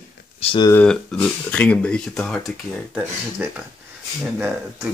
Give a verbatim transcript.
Ze ging een beetje te hard tekeer tijdens het wippen. En uh, toen